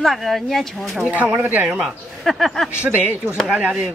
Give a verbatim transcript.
那个年轻时候。你看过这个电影吗？时代就是俺俩的。